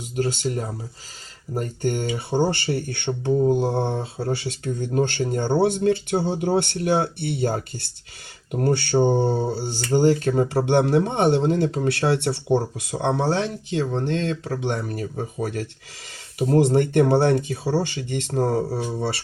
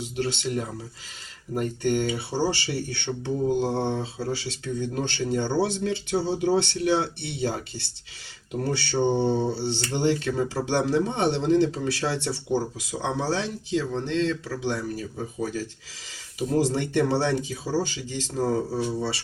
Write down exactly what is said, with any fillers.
з дроселями. Знайти хороший і щоб було хороше співвідношення розмір цього дроселя і якість. Тому що з великими проблем нема, але вони не поміщаються в корпусу. А маленькі, вони проблемні виходять. Тому знайти маленький хороший дійсно важко.